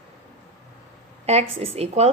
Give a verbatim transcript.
x is equal